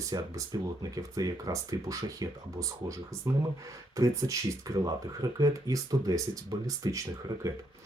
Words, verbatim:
п'ятдесят безпілотників, це якраз типу «Шахед» або схожих з ними, тридцять шість крилатих ракет і сто десять балістичних ракет.